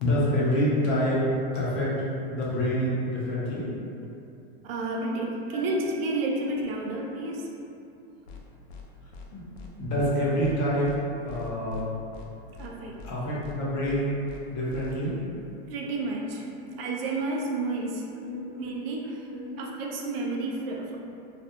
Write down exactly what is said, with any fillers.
Does every type affect the brain differently? Uh, pretty. Can you just be a little bit louder, please? Does every type uh, Uh, fine. affect the brain differently? Pretty much. Alzheimer's noise mainly affects memory.